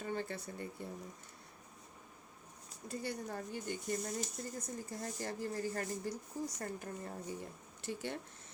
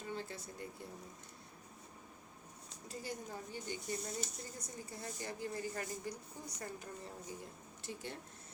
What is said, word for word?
Doctor में कैसे लेके आना। ठीक है जनाब, ये देखिए मैंने इस तरीके से लिखा है कि अब ये मेरी हेडिंग बिल्कुल सेंटर में आ गई है। ठीक है,